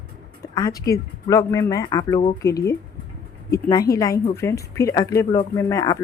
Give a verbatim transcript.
तो आज के ब्लॉग में मैं आप लोगों के लिए इतना ही लाई हूँ फ्रेंड्स। फिर अगले ब्लॉग में मैं आप